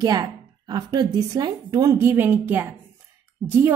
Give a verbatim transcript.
gap. After this line, don't give any gap. G